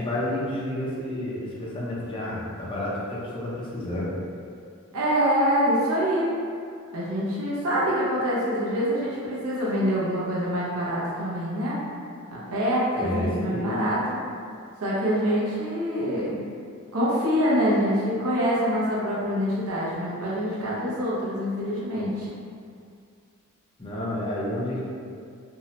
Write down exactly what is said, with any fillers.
Vale, desliga esse, esse pensamento de, ah, tá barato porque a pessoa tá precisando. É, isso aí. A gente sabe o que acontece. Às vezes a gente precisa vender alguma coisa mais barato também, né? Aperta, é É difícil, isso mais aí. barato. Só que a gente confia, né? A gente conhece a nossa própria honestidade, não pode arriscar dos outros, infelizmente. Não, é aí onde